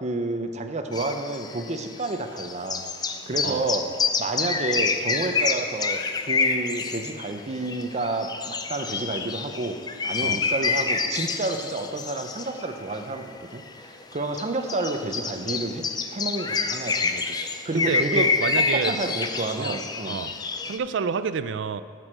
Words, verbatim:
그 자기가 좋아하는 고기의 식감이 다 달라. 그래서 만약에 경우에 따라서 그 돼지갈비가 약간 돼지갈비로 하고 아니면 목살로 하고 진짜로 진짜 어떤 사람은 삼겹살을 좋아하는 사람도 있거든. 그러면 삼겹살로 돼지갈비를 해, 해먹는 것도 하나의 방법이지. 그리고 되게 만약에 살 좋아하면 어, 삼겹살로 하게 되면